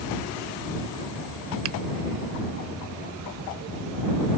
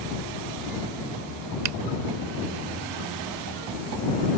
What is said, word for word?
(no speech)